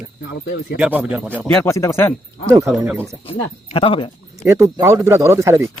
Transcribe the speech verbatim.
দেওয়ার পর দেওয়ার পর দেওয়ার পর চিন্তা করছেন? হ্যাঁ তা হবে। এ তো পাউডার দুটো ধরো তো ছাড়ে দিই।